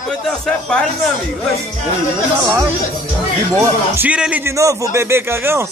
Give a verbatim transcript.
Então separe, meu amigo. Ei, tá lá. De boa. Tira ele de novo, o bebê cagão.